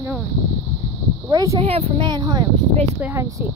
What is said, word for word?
No. Raise your hand for manhunt, which is basically hide and seek.